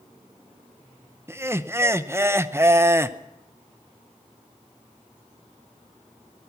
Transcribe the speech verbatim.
(no speech)